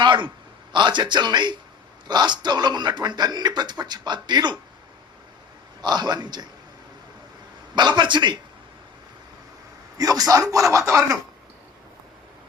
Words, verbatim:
నాడు ఆ చర్చలని రాష్ట్రంలో ఉన్నటువంటి అన్ని ప్రతిపక్ష పార్టీలు ఆహ్వానించాయి, బలపరిచినాయి. ఇది ఒక సానుకూల వాతావరణం.